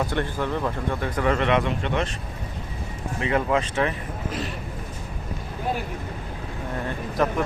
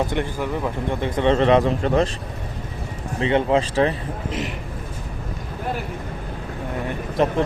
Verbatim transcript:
চল্লিশে চলবে বাসন্তী থেকে চলে আসবে রাজংশ দশ বিকাল পাঁচটায় চাঁদপুর